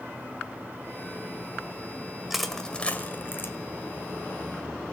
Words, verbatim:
(no speech)